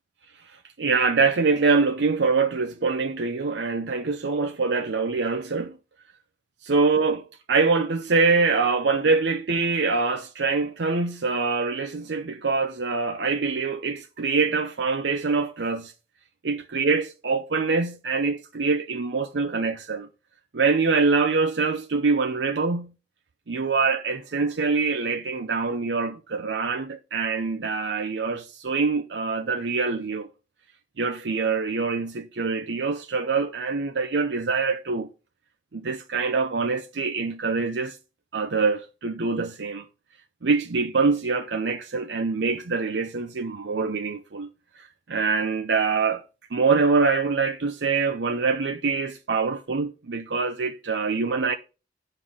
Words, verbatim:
Yeah, definitely. I'm looking forward to responding to you, and thank you so much for that lovely answer. So, I want to say uh, vulnerability uh, strengthens uh, relationship because uh, I believe it's create a foundation of trust. It creates openness and it's create emotional connection. When you allow yourselves to be vulnerable, you are essentially letting down your grand and uh, you're showing uh, the real you, your fear, your insecurity, your struggle, and your desire too. This kind of honesty encourages others to do the same, which deepens your connection and makes the relationship more meaningful. And uh, moreover, I would like to say vulnerability is powerful because it uh, humanizes